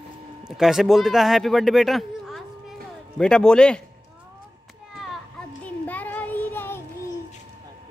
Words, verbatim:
कैसे बोल देता है हैप्पी बर्थडे बेटा? बेटा बोले।